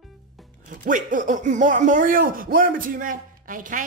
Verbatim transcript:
Wait, uh, uh, Mar Mario, what happened to you, man? Okay.